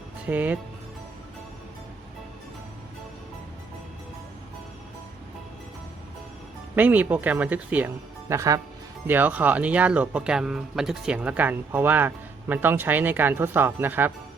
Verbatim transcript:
เทสไม่มีโปรแกรมบันทึกเสียงนะครับเดี๋ยวขออนุญาตโหลดโปรแกรมบันทึกเสียงแล้วกันเพราะว่ามันต้องใช้ในการทดสอบนะครับ